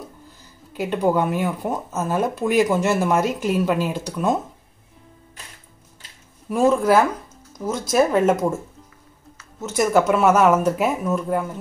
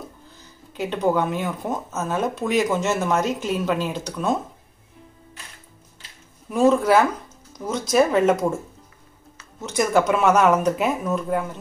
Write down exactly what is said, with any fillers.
கெட்டு போகாமையும் இருக்கும். அதனால் புளியை கொஞ்சம் இந்த மாதிரி க்ளீன் பண்ணி எடுத்துக்கணும். நூறு கிராம் உரித்த வெள்ளைப்பூடு உரித்ததுக்கப்புறமா தான் அளந்திருக்கேன். நூறு கிராம்